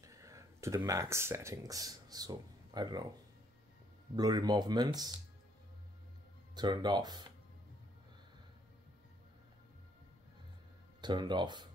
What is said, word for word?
to the max settings. So I don't know, blurry movements turned off, turned off.